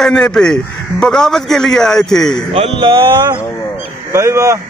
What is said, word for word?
कहने पे बगावत के लिए आए थे। अल्लाह भाई वाह।